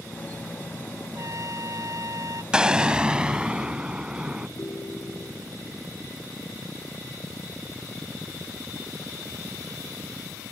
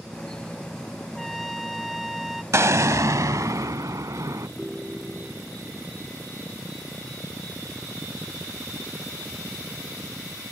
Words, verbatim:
(no speech)